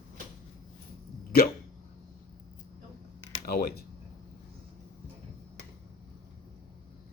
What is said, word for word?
Go. Nope. I'll wait.